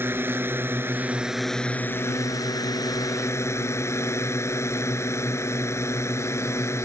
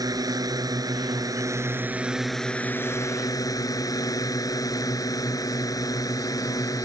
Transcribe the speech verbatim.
(no speech)